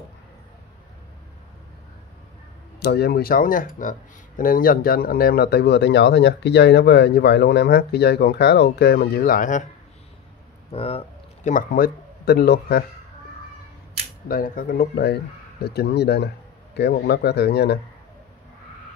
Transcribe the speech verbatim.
đầu dây mười sáu nha. Đó. Cho nên dành cho anh, anh em là tay vừa tay nhỏ thôi nha. Cái dây nó về như vậy luôn em ha, cái dây còn khá là ok, mình giữ lại ha. Đó. Cái mặt mới tinh luôn ha. Đây là có cái nút đây để chỉnh gì đây nè, kéo một nấc ra thử nha nè.